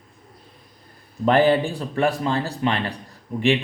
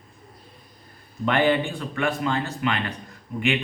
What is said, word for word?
by adding, so plus minus minus, get